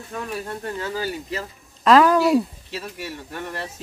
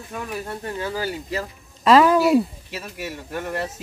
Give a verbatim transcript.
Solo están terminando de limpiar. Ah, bueno. Quiero que lo, yo lo vea así.